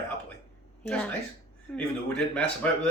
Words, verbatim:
happily. Yeah. That's nice. Mm-hmm. Even though we did mess about with it.